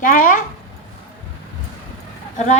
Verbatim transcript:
क्या है?